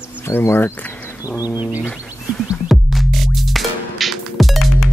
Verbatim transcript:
Hi, Mark. Um...